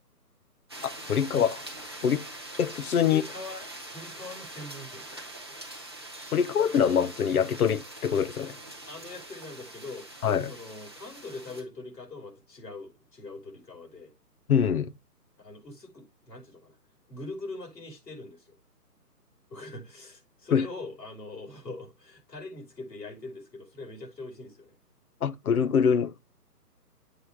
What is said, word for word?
あ、堀川。堀、え、普通に。堀川ってのは、まあ、普通に焼き鳥ってことですよね。あの焼き鳥なんですけど、はい。その関東で食べる鶏皮とはまた違う、違う鶏皮で。うん。あの薄く、なんていうのかな、ぐるぐる巻きにしてるんですよ。それを、あの、タレにつけて焼いてるんですけど、それはめちゃくちゃ美味しいんですよね。あ、ぐるぐる。